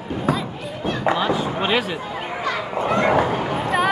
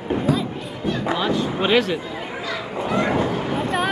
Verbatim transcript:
Lunch? Lunch? What is it?